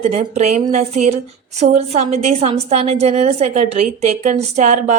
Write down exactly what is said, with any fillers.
ത്തിന് പ്രേം നസീർ സുഹൃത്ത് സമിതി സംസ്ഥാന ജനറൽ സെക്രട്ടറി തെക്കൻ സ്റ്റാർ